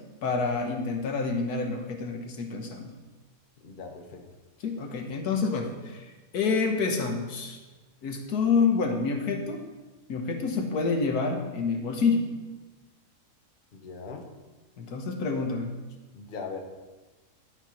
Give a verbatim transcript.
para intentar adivinar el objeto en el que estoy pensando. Ya, perfecto. Sí, ok. Entonces, bueno, empezamos. Esto, bueno, mi objeto, mi objeto se puede llevar en el bolsillo. Ya. Entonces, pregúntame. Ya, a ver.